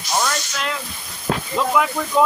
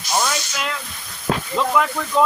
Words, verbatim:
All right, fam. Look like we're going.